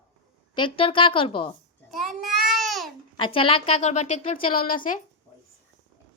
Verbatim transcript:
Tractor का करबो? अच्छा लाग का करबा ट्रैक्टर चलावला से?